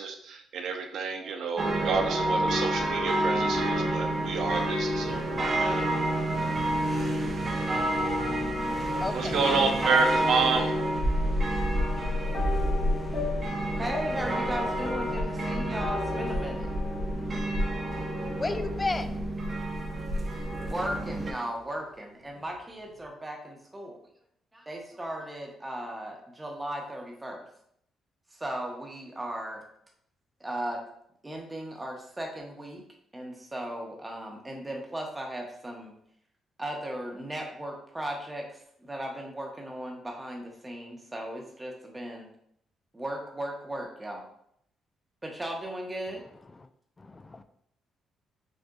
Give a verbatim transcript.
and everything, you know, regardless of what the social media presence is, but we are a business. Okay. What's going on, America's Mom? Hey, how are you guys doing? Good to see y'all. It's been a minute. Where you been? Working, y'all, working. And my kids are back in school. They started uh, July thirty-first. So we are uh, ending our second week. And so, um, and then plus I have some other network projects that I've been working on behind the scenes. So it's just been work, work, work, y'all. But y'all doing good?